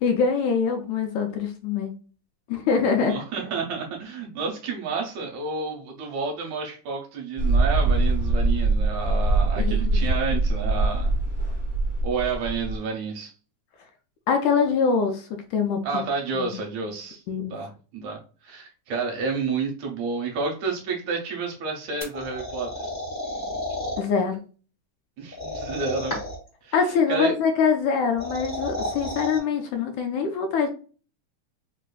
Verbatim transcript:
E ganhei algumas outras também. Ó. Nossa, que massa! O do Voldemort, acho que qual que tu diz, não é a varinha das varinhas, né? A, a que ele tinha antes, né? A- ou é a varinha das varinhas? Aquela de osso que tem uma Ah, ponta. tá, de osso, a de osso. Tá, tá. Cara, é muito bom. E qual que tuas expectativas pra série do Harry Potter? Zero. Zero. Assim, não vou Cara, dizer que é zero, mas sinceramente eu não tenho nem vontade